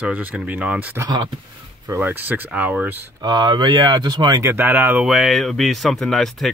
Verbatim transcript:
So it's just gonna be non-stop for like six hours. Uh, but yeah, I just want to get that out of the way. It would be something nice to take